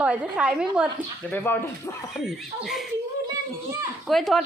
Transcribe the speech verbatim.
อร่อยจะขายไม่หมดจะไปเบาจังสันกล้วยทอด